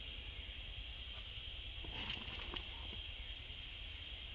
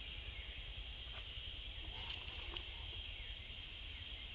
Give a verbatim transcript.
(no speech)